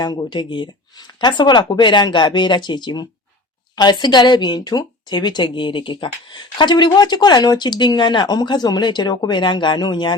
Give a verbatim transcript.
ng'otegeera tasobola kubeera ng'abeera kyekimu asigala ebintu tebitegeerekeka kati buli bw'okikola n'okiddiŋŋana omukazi omuleetera okubeera ng'anoonya